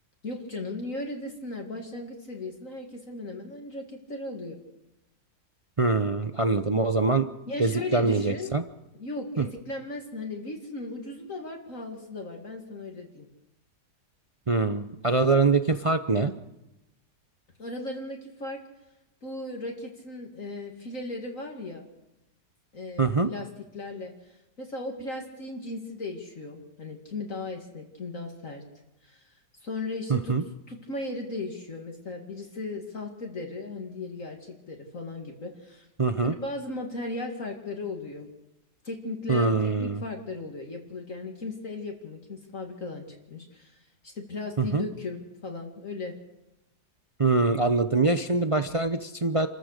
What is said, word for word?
Yok canım, niye öyle desinler? Başlangıç seviyesinde herkes hemen hemen aynı raketleri alıyor. Hmm, anladım. O zaman Ya şöyle eziklenmeyeceksen. düşün. Yok, Hı, eziklenmezsin. Hani Wilson'ın ucuzu da var, pahalısı da var. Ben sana öyle diyeyim. hmm. Aralarındaki fark ne? Aralarındaki fark, bu raketin e, fileleri var ya, Hı e, hı. plastiklerle. Mesela o plastiğin cinsi değişiyor. Hani kimi daha esnek, kimi daha sert. Sonra Hı işte hı. tut, tutma yeri değişiyor. Mesela birisi sahte deri, hani diğeri gerçek deri falan gibi. Hı hı. Hani bazı materyal farkları oluyor. Teknikler, teknik Hmm, farkları oluyor yapılırken. Hani kimisi el yapımı, kimisi fabrikadan çıkmış. İşte Hı plastiği hı. döküm falan öyle. Hmm, anladım. Ya şimdi başlangıç için ben